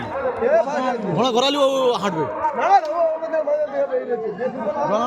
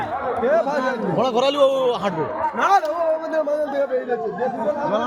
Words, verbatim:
ঘোরা ঘোরালেও হাঁটবে না।